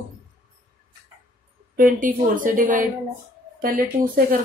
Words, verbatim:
twenty four से divide, पहले to से कर